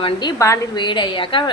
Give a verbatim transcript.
అండి బాండిల్ వేడి అయ్యాక